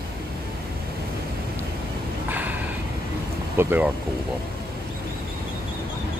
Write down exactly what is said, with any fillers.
But they are cool though.